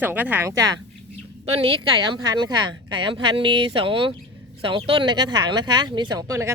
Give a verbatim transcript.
สองกระถางจ้ะต้นนี้ไก่อัมพันธ์ค่ะไก่อัมพันธ์มีสองสองต้นในกระถางนะคะมีสองต้นในกระ